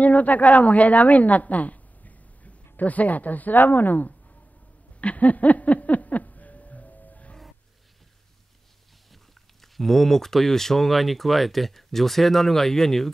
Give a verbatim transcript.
の宝もへダメになったんや。とせやとすらもの。盲目という障害に加えて女性なるがゆえに受